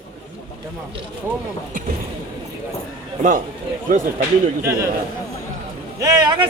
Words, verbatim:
அண்ணா Suresh continue use பண்ணுங்க. ஏய் அங்க